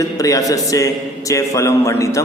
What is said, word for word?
प्रयासस्य च फलं वर्णितम्।